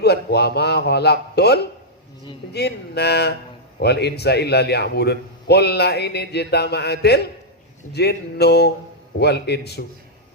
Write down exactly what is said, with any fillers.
wa ma khalaqtul jinna wal insa illa liya'budun. Qul la in jitama'atil jinnu wal insu